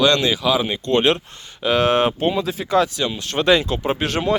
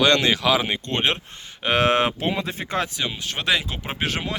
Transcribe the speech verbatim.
Зелений гарний колір. По модифікаціям швиденько пробіжимося.